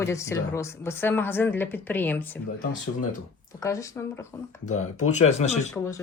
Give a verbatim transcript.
ходять в сільгроз, да. Бо це магазин для підприємців. Да, там все в нету. Покажеш нам рахунок? Да. Получається, значить,